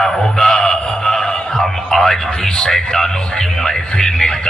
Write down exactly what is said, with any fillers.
होगा हम आज भी शैतानों की महफिल में